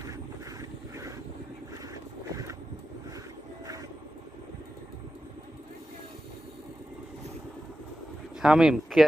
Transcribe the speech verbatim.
Shamim